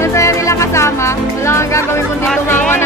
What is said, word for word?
Masaya nila kasama. Wala kang gagawin kundi tumawa na